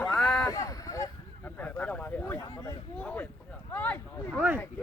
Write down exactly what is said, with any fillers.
ว้า